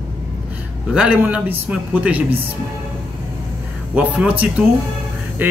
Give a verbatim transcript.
Rale mon dans business moi, protéger business moi. Ou fait un petit tour